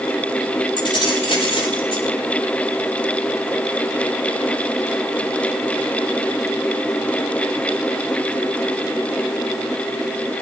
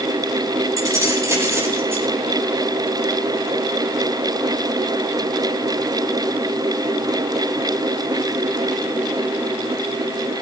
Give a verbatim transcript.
(no speech)